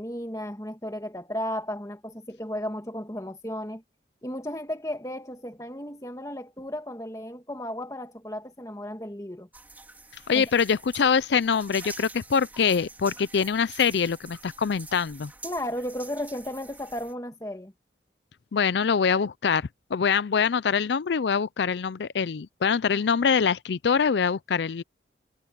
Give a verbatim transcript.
es una historia que te atrapa, es una cosa así que juega mucho con tus emociones. Y mucha gente que de hecho se están iniciando la lectura, cuando leen Como agua para chocolate se enamoran del libro. Oye, pero yo he escuchado ese nombre, yo creo que es porque, porque tiene una serie, lo que me estás comentando. Claro, yo creo que recientemente sacaron una serie. Bueno, lo voy a buscar. Voy a, voy a anotar el nombre y voy a buscar el nombre, el, voy a anotar el nombre de la escritora y voy a buscar el,